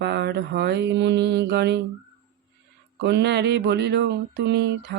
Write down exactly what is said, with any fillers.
পার হয় মুনিগণে। কন্যা রে বলিল, তুমি